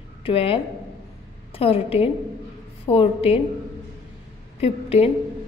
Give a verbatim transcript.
twelve, thirteen, fourteen, fifteen,